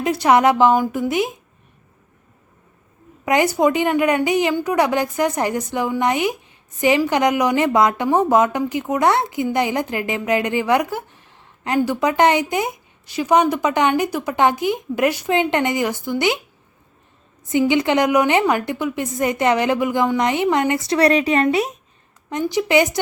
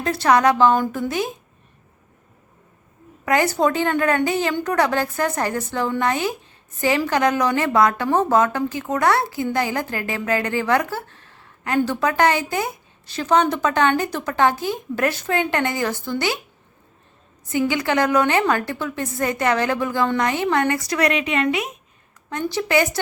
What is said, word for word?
చాలా బాగుంటుంది. Price fourteen hundred అండి. ఎం టూ డబల్ ఎక్స్ఎల్ సైజెస్లో ఉన్నాయి. సేమ్ కలర్లోనే బాటము, బాటమ్కి కూడా కింద ఇలా thread embroidery work. And dupatta అయితే షిఫాన్ దుపట్టా అండి. దుపట్టాకి బ్రష్ పెయింట్ అనేది వస్తుంది. సింగిల్ కలర్లోనే మల్టిపుల్ పీసెస్ అయితే అవైలబుల్గా ఉన్నాయి. మన నెక్స్ట్ వెరైటీ అండి మంచి పేస్టల్